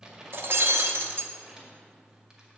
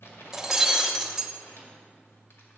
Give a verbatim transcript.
(no speech)